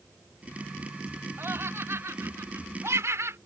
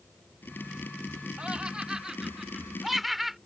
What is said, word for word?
(no speech)